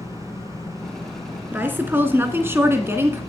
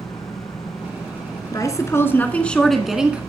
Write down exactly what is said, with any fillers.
But I suppose nothing short of getting